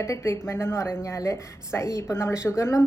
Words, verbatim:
treatment എന്ന് പറഞ്ഞാൽ ഈ ഇപ്പം നമ്മൾ ഷുഗറിനും